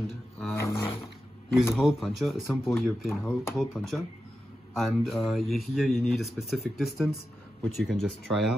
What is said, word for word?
um, use a hole puncher, a simple European hole, hole puncher, and uh, you, here you need a specific distance, which you can just try out.